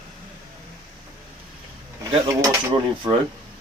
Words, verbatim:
Get the water running through.